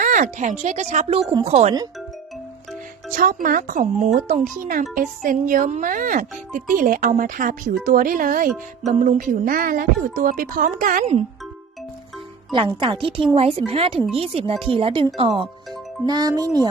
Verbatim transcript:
ากแถมช่วยกระชับรูขุมขนชอบมาร์คของมูสตรงที่น้ำเอสเซนส์เยอะมากติตี้เลยเอามาทาผิวตัวได้เลยบำรุงผิวหน้าและผิวตัวไปพร้อมกันหลังจากที่ทิ้งไว้ สิบห้าถึงยี่สิบ นาทีแล้วดึงออกหน้าไม่เหนียว